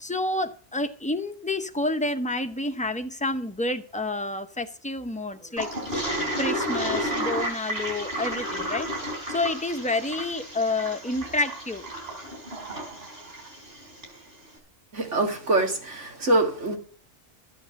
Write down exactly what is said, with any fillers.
So uh, in the school there might be having some good uh, festive modes like Christmas, Bonalu, everything, right? So it is very uh, interactive. Of course. So